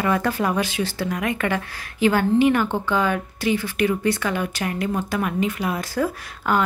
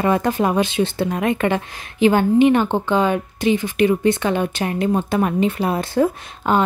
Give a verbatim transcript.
తర్వాత ఫ్లవర్స్ చూస్తున్నారా ఇక్కడ ఇవన్నీ నాకు ఒక త్రీ ఫిఫ్టీ రూపీస్కి అలా వచ్చాయండి మొత్తం అన్ని ఫ్లవర్స్.